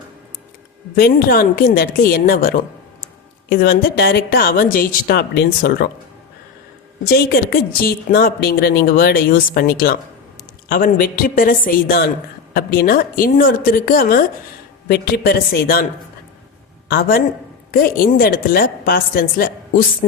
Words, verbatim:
வென்றானுக்கு இந்த இடத்துல என்ன வரும்? இது வந்து டைரெக்டாக அவன் ஜெயிச்சிட்டான் அப்படின்னு சொல்கிறோம். ஜெயிக்கருக்கு ஜீத்னா அப்படிங்கிற நீங்கள் வேர்டை யூஸ் பண்ணிக்கலாம். அவன் வெற்றி பெற செய்தான் அப்படின்னா இன்னொருத்தருக்கு அவன் வெற்றி பெற செய்தான். அவனுக்கு இந்த இடத்துல பாஸ்ட் டென்ஸில் உஸ்